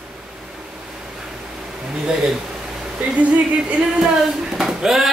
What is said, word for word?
Hindi na ganyan. thirty seconds, ilan na lang?